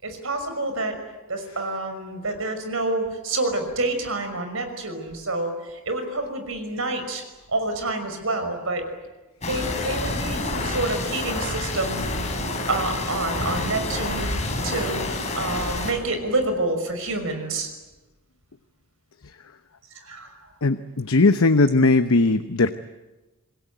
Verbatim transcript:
It's possible that this, um, that there's no sort of daytime on Neptune, so it would probably be night all the time as well. But they, they need some sort of heating system uh, on on Neptune to uh, make it livable for humans. And do you think that maybe there